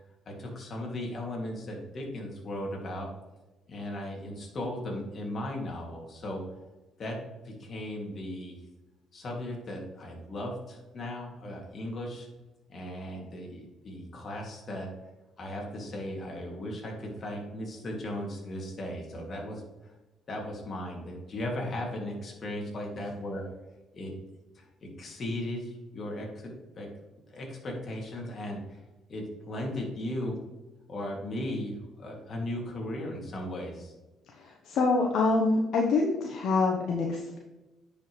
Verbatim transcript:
I took some of the elements that Dickens wrote about and I installed them in my novel. So that became the subject that I loved now, uh, English, and the, the class that I have to say I wish I could thank Mister Jones to this day. So that was that was mine. Did you ever have an experience like that where it exceeded your ex- ex- expectations and it lended you or me a, a new career in some ways? So um, I didn't have an